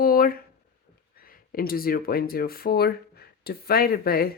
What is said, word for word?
four into zero point zero four divided by